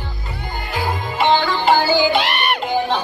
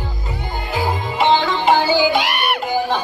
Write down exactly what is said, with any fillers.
(no speech)